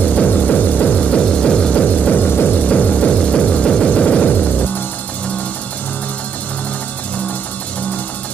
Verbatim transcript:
(no speech)